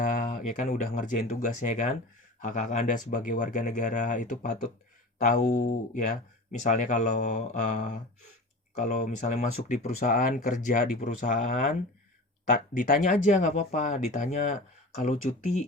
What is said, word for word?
ya kan udah ngerjain tugasnya kan. Hak-hak Anda sebagai warga negara itu patut tahu ya. Misalnya kalau uh, kalau misalnya masuk di perusahaan, kerja di perusahaan, ta- ditanya aja nggak apa-apa, ditanya kalau cuti